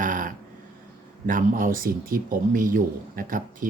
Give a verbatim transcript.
นำเอาสิ่งที่ผมมีอยู่นะครับที่